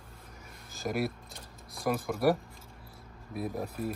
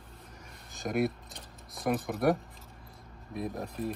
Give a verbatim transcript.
شريط السنسور ده بيبقى فيه